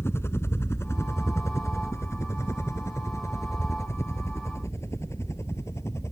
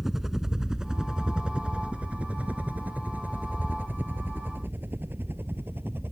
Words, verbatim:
(no speech)